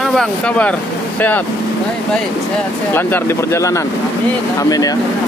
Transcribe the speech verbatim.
Bang, kabar? Sehat? Baik, baik, sehat, sehat. Lancar di perjalanan? Amin. Amin, amin ya.